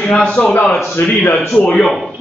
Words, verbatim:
因为它受到了磁力的作用。